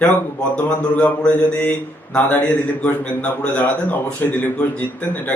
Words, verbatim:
যাই হোক, বর্ধমান দুর্গাপুরে যদি না দাঁড়িয়ে দিলীপ ঘোষ মেদিনীপুরে দাঁড়াতেন অবশ্যই দিলীপ ঘোষ জিততেন। এটা